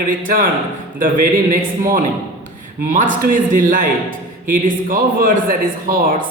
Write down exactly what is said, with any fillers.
returned the very next morning. Much to his delight, he discovers that his horse